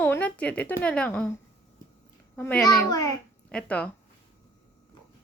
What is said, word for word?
Oh, not yet. Ito na lang, oh. Mamaya na yun. Ito.